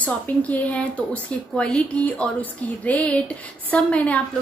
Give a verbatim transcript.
shopping किए हैं तो उसकी क्वालिटी और उसकी रेट सब मैंने आप लोग